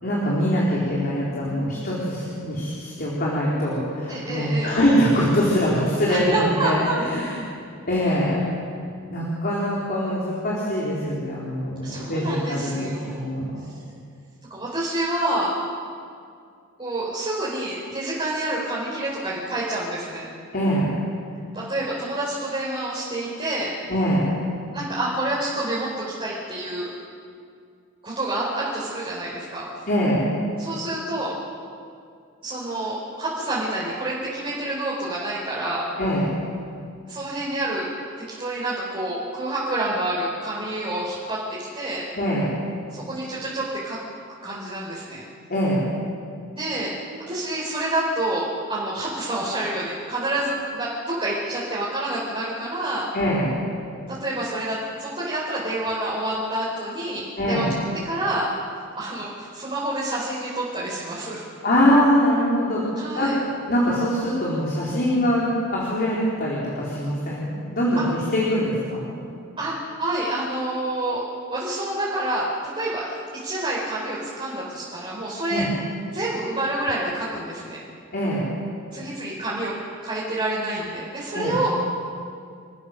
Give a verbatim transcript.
なんか見なきゃいけないやつはもうひとつしにししておかないと、もうええええ。書いたことすら忘れるんで。ええ。なかなか難しいですよね、あの、そうデジタルなんですよ。的にも。だか私はこう、すぐに手近にある紙切れとかに書いちゃうんですね。ええ。例えば友達と電話をしていて、ええ。なんか、あ、これはちょっとメモっときたいっていうことがああるとするじゃないですか。ええ。そうするとその、ハットさんみたいにこれって決めてるノートがないからええ。その辺にある適当になんかこう、空白欄のある紙を引っ張ってきて、ええ。そこにちょちょちょって書く感じなんですね。ええ。で、私それだと、あの、ハットさんおっしゃるように、必ずなどっか行っちゃって分からなくなるからええ。例えばそれだそん時だったら電話が終わった後に、ええ。電話を切ってから、あの、スマホで写真に撮ったりします。ああ、なるほど。なんはい。なんかそうするともう写真が溢れたりとかしません？どんどんあ。消していくんですか？あ、はい、あの、私そのだから、例えばいちまい紙を掴んだとしたら、もうそれええ。全部埋まるぐらいまで書くんですね。ええ。次々紙を変えてられないんで。で、それええ。を